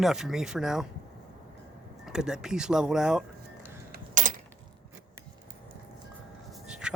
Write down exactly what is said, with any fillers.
Enough for me for now. Get that piece leveled out.